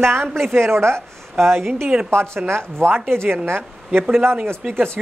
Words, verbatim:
இந்த ஆம்பிளிஃபையரோட interior parts என்ன, wattage என்ன, எப்படிலாம் நீங்கள் ஸ்பீக்கர்ஸ்